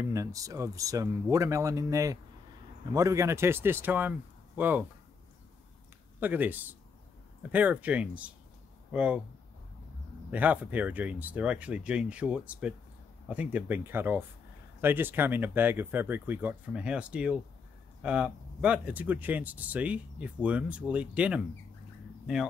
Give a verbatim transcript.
remnants of some watermelon in there. And what are we going to test this time? Well, look at this. A pair of jeans. Well, they're half a pair of jeans. They're actually jean shorts, but I think they've been cut off. They just come in a bag of fabric we got from a house deal. Uh, but it's a good chance to see if worms will eat denim. Now,